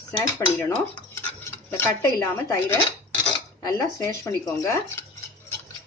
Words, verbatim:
Smash பண்ணிடணும். இந்த கட்டை இல்லாமல் தயிரை நல்லா ஸ்மாஷ் பண்ணிக்கோங்க.